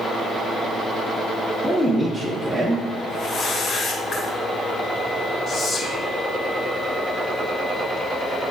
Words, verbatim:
Oh, we meet you again.